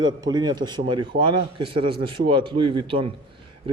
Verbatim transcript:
Полинјата со марихуана ќе се разнесуваат Луи Витон